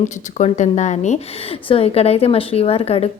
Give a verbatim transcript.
చుచ్చుకుంటుందా అని. సో ఇక్కడైతే మా శ్రీవారికి అడుగు